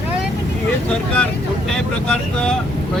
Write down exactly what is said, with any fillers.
हे सरकार कुठल्याही प्रकारचं